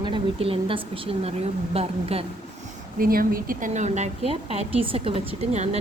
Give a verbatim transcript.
ഞങ്ങളുടെ വീട്ടിൽ എന്താ സ്പെഷ്യൽ എന്ന് പറയുമോ? ബർഗർ. ഇത് ഞാൻ വീട്ടിൽ തന്നെ ഉണ്ടാക്കിയ പാറ്റീസൊക്കെ വെച്ചിട്ട് ഞാൻ